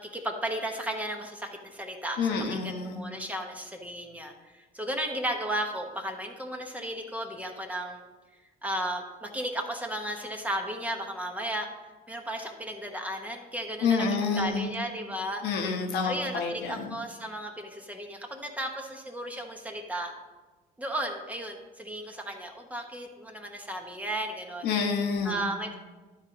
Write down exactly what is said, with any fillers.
Pakikipagpalitan sa kanya ng masasakit na salita. So, pakinggan ko Mm. muna siya kung ano sasabihin niya. So, gano'n ang ginagawa ko. Pakalmahin ko muna sarili ko, bigyan ko ng, ah, makinig ako sa mga sinasabi niya, baka mamaya meron pala siyang pinagdadaanan, kaya gano'n na lang yung ugali Mm. niya, di ba? Mm, So, tama po ayun, kayo makinig diyan. ako sa mga pinagsasabi niya. Kapag natapos na siguro siyang magsalita, doon, ayun, sabihin ko sa kanya, "Oh, bakit mo naman nasabi yan?" Gano'n. Ah, Mm. may